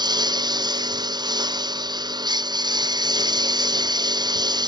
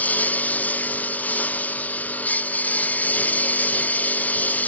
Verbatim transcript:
(no speech)